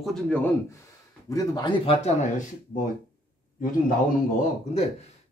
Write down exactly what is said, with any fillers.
코진병은 우리도 많이 봤잖아요. 뭐 요즘 나오는 거. 근데